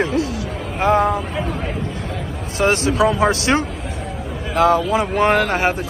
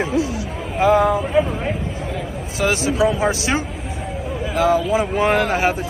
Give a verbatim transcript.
Um, so this is a Chrome Heart suit. Uh, one of one. I have the